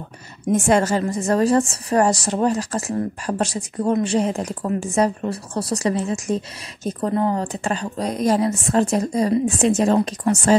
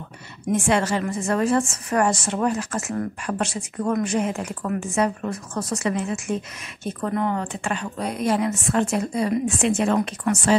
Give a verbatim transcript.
النساء الغير متزوجات تصفيو على الشربوح لحقاش بحال برشا كيكون مجهد عليكم بزاف، بالخصوص البنات اللي كيكونوا تطرحوا يعني الصغر ديال السن ديالهم كيكون صغير